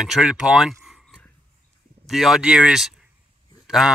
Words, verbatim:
and true to pine. The idea is